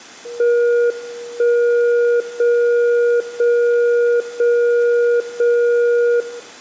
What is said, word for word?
(no speech)